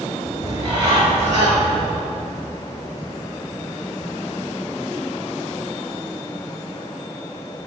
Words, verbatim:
(no speech)